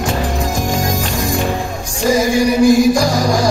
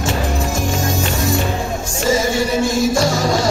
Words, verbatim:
Sevgili mi